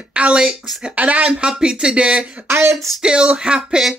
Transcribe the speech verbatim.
Alex, and I'm happy today. I am still happy.